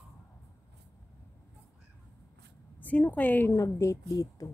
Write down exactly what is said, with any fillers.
Sino kaya yung nag-date dito?